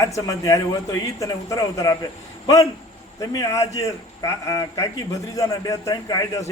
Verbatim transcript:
આજ સમાજની હારે હોય તો એ તને ઉતરા ઉતર આપે. પણ તમે આ જે કાકી ભત્રીજાના બે ત્રણ કાયદા છે